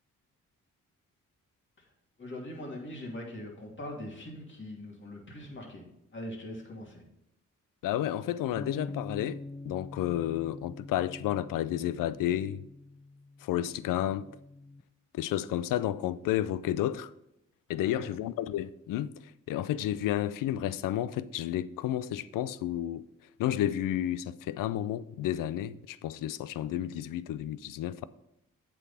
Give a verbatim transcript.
Aujourd'hui, mon ami, j'aimerais que- qu'on parle des films qui nous ont le plus marqué. Allez, je te laisse commencer. Bah ouais, en fait, on en a déjà parlé. Donc, euh, on peut parler, tu vois, on a parlé des évadés, Forrest Gump, des choses comme ça. Donc, on peut évoquer d'autres. Et d'ailleurs, je vois, j'ai- hmm Et en fait, j'ai vu un film récemment. En fait, je l'ai commencé, je pense, ou non, je l'ai vu, ça fait un moment, des années. Je pense qu'il est sorti en deux mille dix-huit ou deux mille dix-neuf.